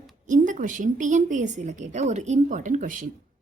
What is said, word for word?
இந்த கொஷின் டிஎன்பிஎஸ்சியில் கேட்ட ஒரு இம்பார்ட்டன்ட் கொஷின்.